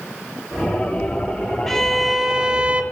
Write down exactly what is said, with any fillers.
(no speech)